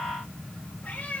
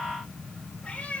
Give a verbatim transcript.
(no speech)